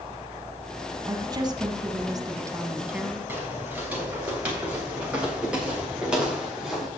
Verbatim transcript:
I've just been through the rest of the town.